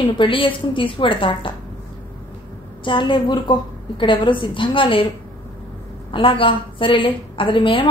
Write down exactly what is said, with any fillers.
నేను పెళ్లి చేసుకుని తీసుకుపెడతాట. చాలే ఊరుకో, ఇక్కడెవరూ సిద్ధంగా లేరు. అలాగా, సరేలే. అతడి మేనమా